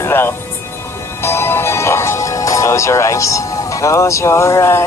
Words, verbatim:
Lang. Close your eyes. Close your eyes.